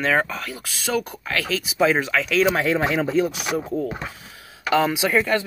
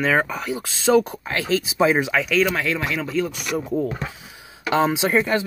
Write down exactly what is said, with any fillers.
there. Oh, he looks so cool. I hate spiders. I hate him. I hate him. I hate him. But he looks so cool. Um, so here, guys.